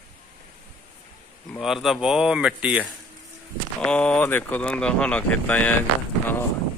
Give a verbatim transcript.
ਬਾਹਰ ਤਾਂ ਬਹੁਤ ਮਿੱਟੀ ਹੈ। ਉਹ ਦੇਖੋ ਤੁਹਾਨੂੰ ਦਿਖਾਉਣਾ ਖੇਤਾਂ ਆ